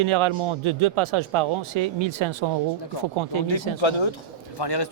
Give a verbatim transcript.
Généralement, de deux passages par an, c'est mille cinq cents euros. Il faut compter mille cinq cents euros. Pas neutre. Enfin, les